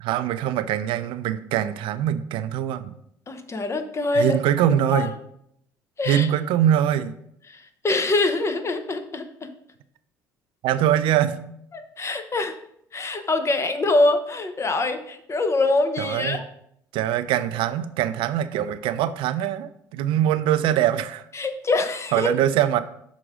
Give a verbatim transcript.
Không, mình không phải càng nhanh, mình càng thắng mình càng thua. Ôi trời đất ơi, Hiên lần cuối cùng rồi. quá. Hiên cuối cùng rồi. Em thua chưa? Ok, anh thua. Rồi, rốt cuộc là môn gì Trời ơi, á? trời ơi, càng thắng, càng thắng là kiểu mình càng bóp thắng á. Cái môn đua xe đẹp. Chứ. Hoặc là đua xe mặt.